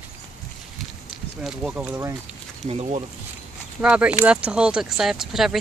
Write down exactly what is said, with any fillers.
Just gonna have to walk over the ring. I mean the water. Robert, you have to hold it because I have to put everything.